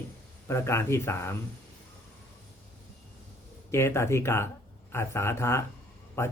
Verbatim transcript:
ประการที่สามเจตติกะอัสสาทะ